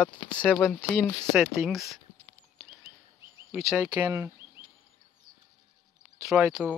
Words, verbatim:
seventeen settings which I can try to